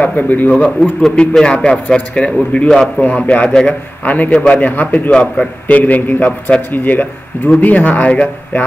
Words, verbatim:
आपका वीडियो होगा उस टॉपिक पे यहाँ पे आप सर्च करें, वो वीडियो आपको वहाँ पे आ जाएगा। आने के बाद यहाँ पे जो आपका टैग रैंकिंग आप सर्च कीजिएगा, जो भी यहाँ आएगा यहाँ